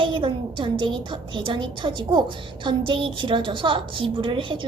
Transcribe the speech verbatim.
세계 전쟁이 터, 대전이 터지고 전쟁이 길어져서 기부를 해준